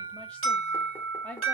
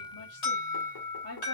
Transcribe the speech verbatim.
Much sleep. I've got